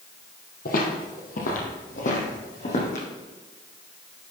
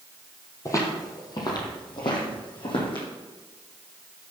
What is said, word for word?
(no speech)